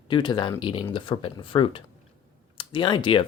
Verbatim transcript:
due to them eating the forbidden fruit. The idea of